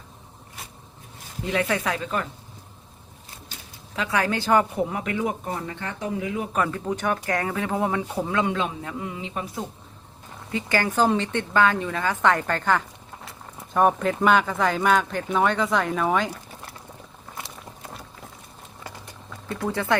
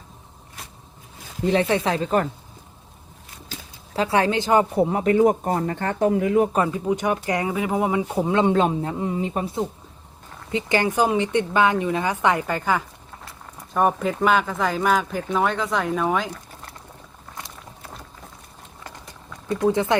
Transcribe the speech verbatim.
มีอะไรใส่ใส่ไปก่อนถ้าใครไม่ชอบขมเอาไปลวกก่อนนะคะต้มหรือลวกก่อนพี่ปูชอบแกงเพราะว่ามันขมลำๆเนี่ยมีความสุขพริกแกงส้มมีติดบ้านอยู่นะคะใส่ไปค่ะชอบเผ็ดมากก็ใส่มากเผ็ดน้อยก็ใส่น้อยพี่ปูจะใส่